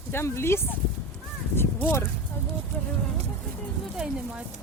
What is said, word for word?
Йдемо в ліс чи в гори. Людей немає.